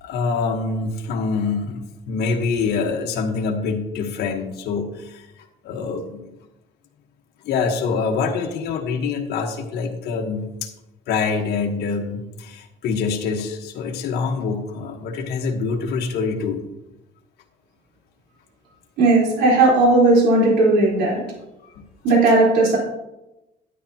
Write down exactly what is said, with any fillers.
Um, um, maybe uh, something a bit different. So, uh, yeah. So, uh, what do you think about reading a classic like um, Pride and um, Prejudice? So, it's a long book, uh, but it has a beautiful story too. Yes, I have always wanted to read that. The characters are